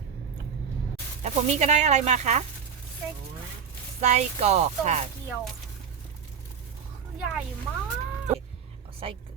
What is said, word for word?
แล้วผมมีก็ได้อะไรมาคะไส้กรอกค่ะเกี๊ยวใหญ่มากไส้